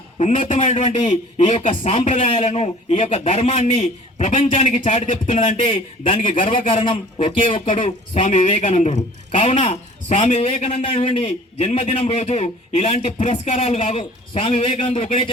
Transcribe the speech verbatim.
ఉన్నతమైనటువంటి ఈ యొక్క సాంప్రదాయాలను ఈ యొక్క ధర్మాన్ని ప్రపంచానికి చాటి తెప్పుతున్నదంటే దానికి గర్వకారణం ఒకే ఒక్కడు స్వామి వివేకానందుడు. కావున స్వామి వివేకానంద జన్మదినం రోజు ఇలాంటి పురస్కారాలు కావు. స్వామి వివేకానందుడు ఒకటే